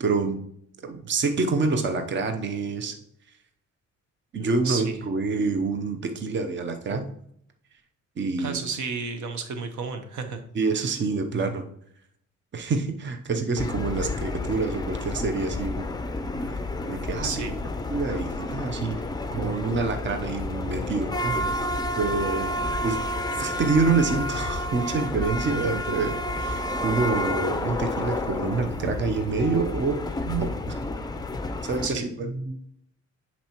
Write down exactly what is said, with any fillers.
Pero sé que comen los alacranes. Yo una vez Sí, probé un tequila de alacrán ah, eso y, sí, digamos que es muy común. y eso sí, de plano. Casi, casi como en las caricaturas o cualquier serie así, de que, ah, Sí, tequila y, ah, sí, con un alacrán ahí metido, ¿no? Pero, pues, fíjate que yo no le siento mucha diferencia entre uno, un tequila con una alacrán ahí en medio o sabe casi sí. igual.